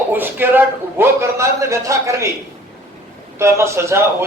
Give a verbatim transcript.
ઉશ્કેરાટ ઉભો કરનાર ને વ્યથા કરવી તો એમાં સજા